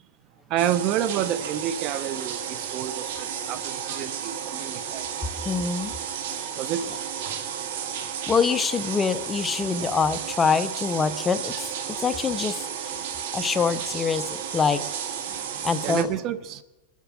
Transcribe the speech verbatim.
I have heard about that Henry Cavill his role was switched after the season three, something like that. Mhm. Was it? Well, you should re- you should uh, try to watch it. It's it's actually just a short series. It's like Ten until episodes?